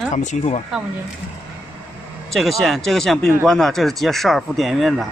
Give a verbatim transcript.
看不清楚吧？看不清楚。这个线，这个线不用关的，这是接十二伏电源的。